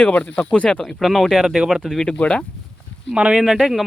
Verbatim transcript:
దిగబడుతుంది, తక్కువ శాతం ఇప్పుడన్నా ఒకటి అర దిగబడుతుంది వీటికి కూడా. మనం ఏంటంటే ఇంకా